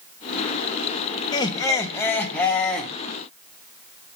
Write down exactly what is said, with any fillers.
(no speech)